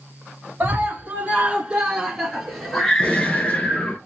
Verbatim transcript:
Astronauta!